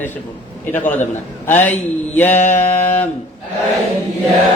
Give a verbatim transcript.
এটা করা যাবে না। আইয়াম